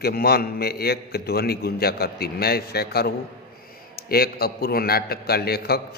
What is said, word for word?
के मन में एक ध्वनि गुंजा करती। मैं शेखर हूँ, एक अपूर्व नाटक का लेखक।